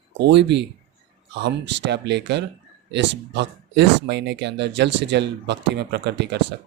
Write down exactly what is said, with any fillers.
कोई भी हम स्टेप लेकर इस भक्त इस महीने के अंदर जल्द से जल्द भक्ति में प्रकृति कर सकते हैं।